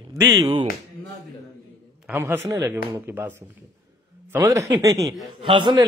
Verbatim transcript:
दी वो हम हंसने लगे उन लोग की बात सुन के, समझ रहे नहीं, हंसने